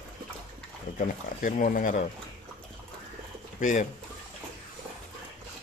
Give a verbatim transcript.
Ikan Pak Fir mau dengar. Fir.